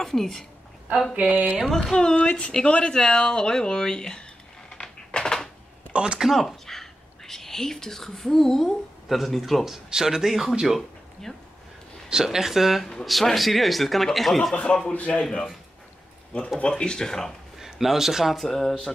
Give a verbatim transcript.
Of niet? Oké, okay, helemaal goed. Ik hoor het wel. Hoi hoi. Oh, wat knap. Ja, maar ze heeft het gevoel dat het niet klopt. Zo, dat deed je goed, joh. Ja. Zo, echt uh, zwaar serieus. Dat kan ik echt niet. Wat had de grap moeten zijn dan? Wat, wat is de grap? Nou, ze gaat... Uh,